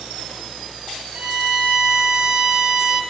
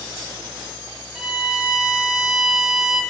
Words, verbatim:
(no speech)